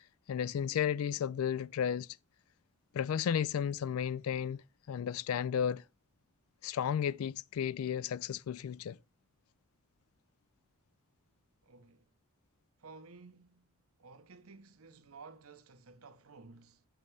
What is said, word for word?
And the sincerity is a build trust, professionalism is a maintain, and a standard, strong ethics create a successful future. Okay. For me, work ethics is not just a set of rules,